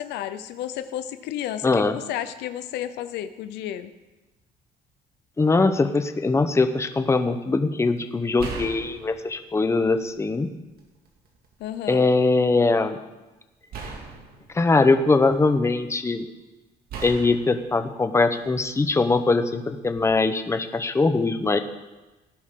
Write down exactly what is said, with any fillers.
cenário, se você fosse criança, o que que você Ah, acha que você ia fazer com o dinheiro? nossa, eu fosse, nossa, eu fosse comprar muito brinquedo, tipo videogame, essas coisas assim. Aham. É, cara, eu provavelmente teria tentado comprar tipo um sítio ou uma coisa assim pra ter mais, mais cachorros, mais